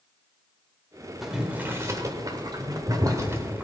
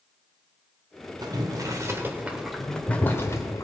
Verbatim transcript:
(no speech)